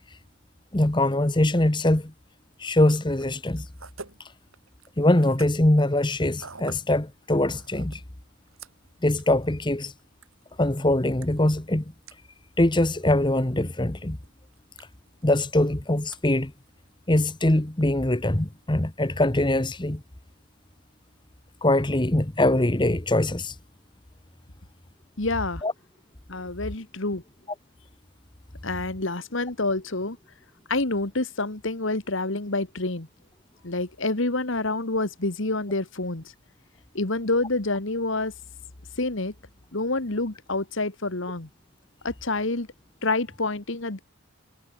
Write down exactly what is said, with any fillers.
The conversation itself shows resistance. Even noticing the rush is a step towards change. This topic keeps unfolding because it teaches everyone differently. The story of speed is still being written and it continuously, quietly in everyday choices. Yeah, uh, very true. And last month also, I noticed something while traveling by train. Like everyone around was busy on their phones. Even though the journey was scenic, no one looked outside for long. A child tried pointing at